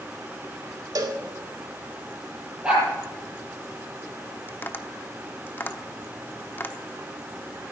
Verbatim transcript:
(no speech)